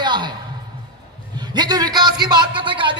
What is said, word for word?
है। ये जो विकास की बात करते